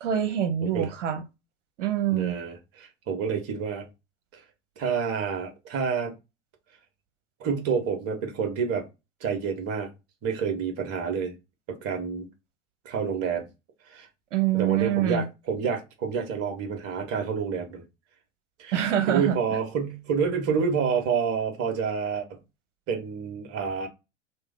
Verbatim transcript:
เคยเห็นอยู่ผมก็เลยค่ะ อืม เออ ผมก็เลยคิดว่า ถ้า ถ้า คือตัวผมอะเป็นคนที่แบบใจเย็นมาก ไม่เคยมีปัญหาเลยกับการเข้าโรงแรม อืแต่วันเนี้ยผมอยาก ม ผมอยาก ผมอยากจะลองมีปัญหาการเข้าโรงแรมดู คุณอุ้ยพอ คุณ คุณอุ้ย คุณอุ้ยพอ พอ พอจะเป็น อ่า